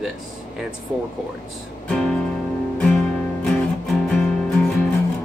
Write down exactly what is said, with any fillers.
this, and it's four chords.